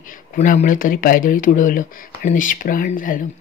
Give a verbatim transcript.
कुणामुळे तरी पायदळी तुडवलं आणि निष्प्राण झालं.